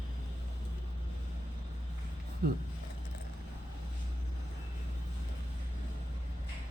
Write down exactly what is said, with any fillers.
Hmm.